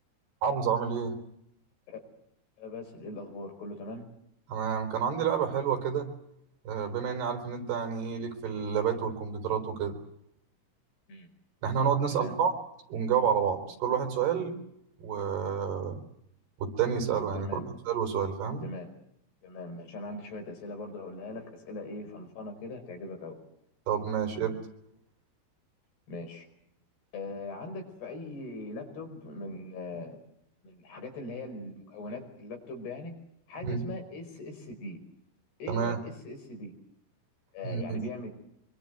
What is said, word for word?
حمزة عامل ايه؟ آه، آه، بس ايه الاخبار؟ كله تمام. تمام. كان عندي لعبة حلوة كده. آه، بما اني عارف ان انت يعني ايه ليك في اللابات والكمبيوترات وكده. مم. احنا هنقعد نسأل حلو. بعض ونجاوب على بعض، كل واحد سؤال و... والتاني يسأله، يعني كل واحد تمام. سؤال وسؤال، فاهم؟ تمام. تمام ماشي، انا عندي شويه اسئله برضه هقولها لك، اسئله ايه فنفنه كده تعجبك قوي. طب ماشي ابدأ. ماشي. آه عندك في اي لابتوب من آه من الحاجات اللي هي المكونات اللابتوب، يعني حاجه اسمها مم. اس اس دي. ايه هو تمام. الاس اس دي؟ آه يعني مم. بيعمل إيه؟